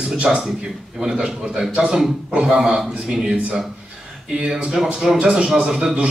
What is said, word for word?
учасників, і вони теж повертають. Часом програма змінюється. І скажу вам чесно, що нас завжди дуже